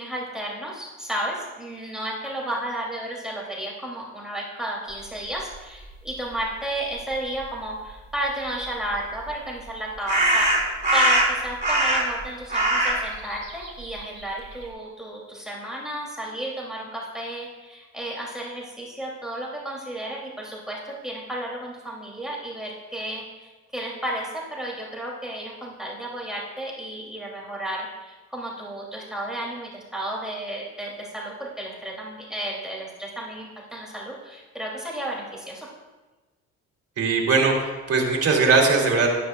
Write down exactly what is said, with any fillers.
alternos, ¿sabes? No es que los vas a dejar de ver, o sea, los verías como una vez cada quince días y tomarte ese día como para tu noche larga, para organizar la casa, para quizás poner en orden tus ojos y sentarte y agendar tu, tu, tu semana, salir, tomar un café, eh, hacer ejercicio, todo lo que consideres y por supuesto tienes que hablarlo con tu familia y ver qué, qué les parece, pero yo creo que ellos con tal de apoyarte y, y de mejorar como tu, tu estado de ánimo y tu estado de, de, de salud, porque el estrés, también, eh, el estrés también impacta en la salud, creo que sería beneficioso. Y bueno, pues muchas gracias, de verdad.